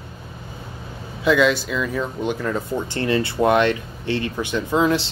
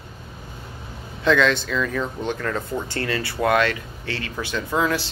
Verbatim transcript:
Hi guys, Aaron here. We're looking at a fourteen inch wide, eighty percent furnace.